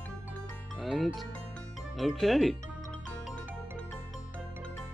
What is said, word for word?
And okay.